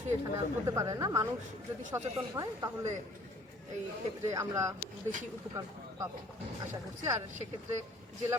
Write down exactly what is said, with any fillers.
এখানে হতে পারে না। মানুষ যদি সচেতন হয় তাহলে এই ক্ষেত্রে আমরা বেশি উপকার পাবো আশা করছি। আর সেক্ষেত্রে জেলা